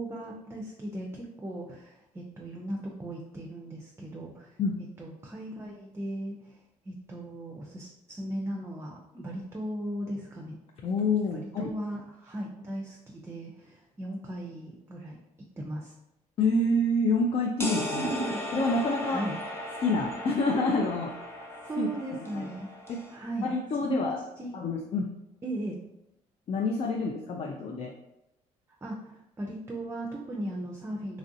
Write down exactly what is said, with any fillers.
が大好きで結構、えっと、いろんなとこ行ってるんですけど、うん、えっと、海外で、えっと、おすすめなのはバリ島ですかね。バリ島は、はい、大好きでよんかいぐらい行ってます。えー、よんかいっていいですね。これはなかなか好きなそうですね。はい、バリ島ではあの、うん、ええ、何されるんですか、バリ島で。あ、バリ島は特にあのサーフィンと